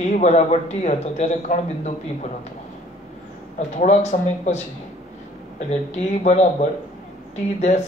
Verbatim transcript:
T બરાબર T હતો ત્યારે કણ બિંદુ પી પર હતો. થોડાક સમય પછી એટલે ટી બરાબર ટી ડેશ